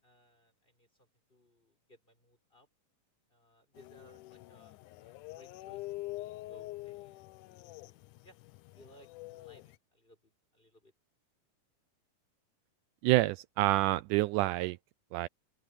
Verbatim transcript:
and I need something to get my mood up. Uh, these are like a great choice. So yeah, you like sliding a little bit, a little bit. Yes. Uh, do you like like